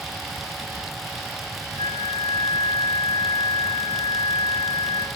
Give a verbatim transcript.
(no speech)